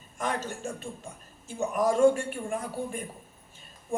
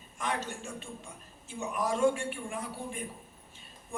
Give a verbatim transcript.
ಆಕಳಿಂದ ತುಪ್ಪ, ಇವು ಆರೋಗ್ಯಕ್ಕೆ ಇವು ನಾಲ್ಕು ಬೇಕು.